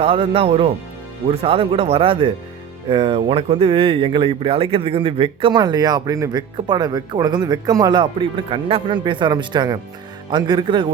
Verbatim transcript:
சாதம் தான் வரும், ஒரு சாதம் கூட வராது. உனக்கு வந்து எங்களை இப்படி அழைக்கிறதுக்கு வந்து வெக்கமா இல்லையா அப்படின்னு வெக்கப்பட வெக்க உனக்கு வந்து வெக்கமா இல்லை அப்படி இப்படி கண்டாஃபிடான்னு பேச ஆரம்பிச்சிட்டாங்க. அங்கே இருக்கிற